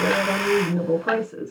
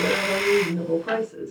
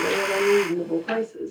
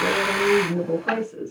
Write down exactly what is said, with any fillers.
very reasonable prices.